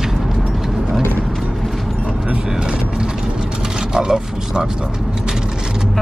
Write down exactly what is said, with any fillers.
Thank you. I appreciate it. I love fruit snacks though.